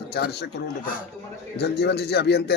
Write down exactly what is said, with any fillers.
चारशे करोड रुपये जलजीवनचे जे अभियंते